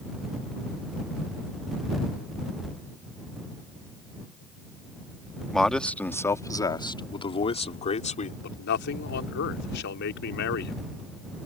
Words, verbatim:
Modest and self-possessed, with a voice of great sweetness. Nothing on earth shall make me marry you.